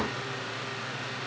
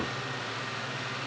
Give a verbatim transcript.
(no speech)